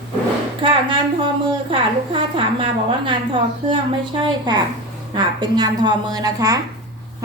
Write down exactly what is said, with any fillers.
ค่ะงานทอมือค่ะลูกค้าถามมาบอกว่างานทอเครื่องไม่ใช่ค่ะอ่าเป็นงานทอมือนะคะ